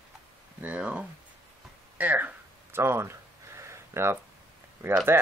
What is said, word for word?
Now, there, it's on. Now, we got that.